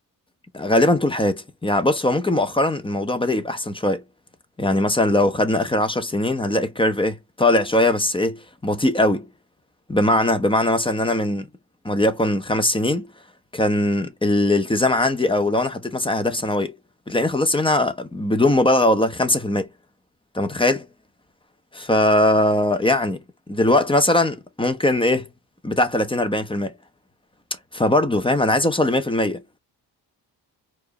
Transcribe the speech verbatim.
غالبا طول حياتي. يعني بص، هو ممكن مؤخرا الموضوع بدأ يبقى احسن شويه. يعني مثلا لو خدنا اخر عشر سنين هنلاقي الكيرف ايه طالع شويه، بس ايه بطيء قوي. بمعنى بمعنى مثلا ان انا من وليكن خمس سنين كان الالتزام عندي، او لو انا حطيت مثلا اهداف سنويه بتلاقيني خلصت منها بدون مبالغه والله خمسة في المية. انت متخيل؟ ف يعني دلوقتي مثلا ممكن ايه بتاع تلاتين اربعين في المية. فبرضه فاهم انا عايز اوصل ل مية في المية.